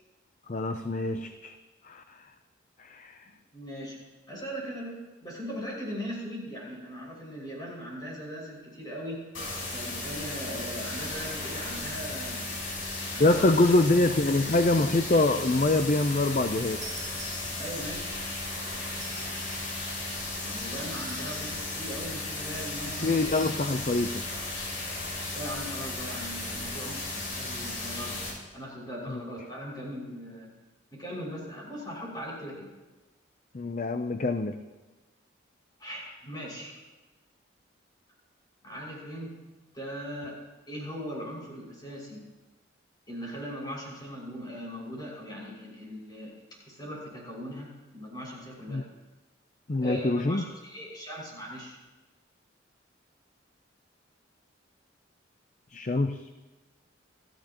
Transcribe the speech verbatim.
خلاص ماشي. ماشي، هسألك انا بقى، بس انت متأكد ان هي السويد؟ يعني انا اعرف ان اليابان عندها زلازل كتير قوي، يعني هي آه، عندها زلازل، عندها. يا اسطى الجزر ديت يعني حاجة محيطة المية بيها من أربع جهات. ايوه ماشي. اليابان عندها جزر كتير قوي مش زي المصري. ايه ده، افتح الخريطة. لا يا عم خلاص بقى، يعني الموضوع مش محتاج مناقشة، انا صدقتك خلاص، تعالى نكمل. آه، نكمل بس، بص هحط عليك كده كده. يا عم كمل. ماشي. عارف انت ايه هو العنصر الاساسي اللي خلى المجموعة الشمسية مجمو- آه، موجودة، أو يعني ال- ال- السبب في تكونها المجموعة الشمسية كلها؟ آه، المجموعة النيتروجين. الشمسية إيه؟ الشمس، معلش. الشمس.